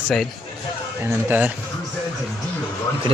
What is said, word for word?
आहेत. त्यानंतर इकडे